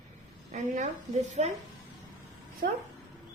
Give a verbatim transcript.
And now this one. So